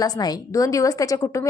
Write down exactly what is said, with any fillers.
नाही. दोन दिवस त्याच्या कुटुंबियांना